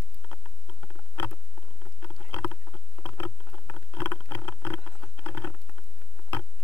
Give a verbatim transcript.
(no speech)